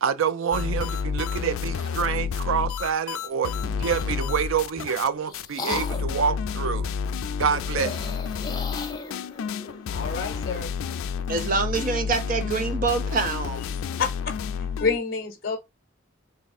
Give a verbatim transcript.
I don't want him to be looking at me strange, cross-eyed, or tell me to wait over here. I want to be able to walk through. God bless you. All right, sir. As long as you ain't got that green bow tie on. Green means go